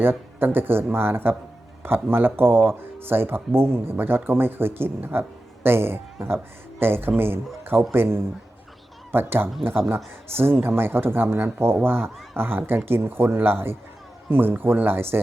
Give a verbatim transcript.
ตั้งแต่เกิดมานะครับผัดมะละกอใส่ผักบุ้งเนี่ยบรรยอดก็ไม่เคยกินนะครับแต่นะครับแต่เขมรเขาเป็นประจำนะครับนะซึ่งทำไมเขาถึงทำนั้นเพราะว่าอาหารการกินคนหลายหมื่นคนหลายแสน